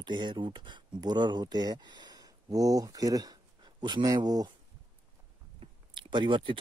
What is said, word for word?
होते हैं, root borer होते हैं, वो फिर उसमें वो परिवर्तित